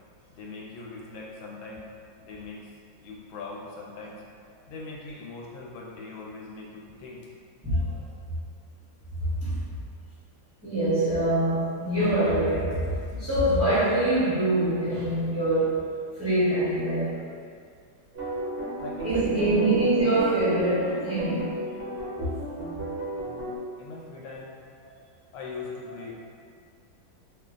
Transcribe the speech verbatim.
They make you reflect sometimes, they make you proud sometimes, they make you emotional, but they always make you think. Yes, uh, you are right. So, what do you do in your free time? Like, Like in my is free time, gaming is your favorite thing? in my free time, I used to play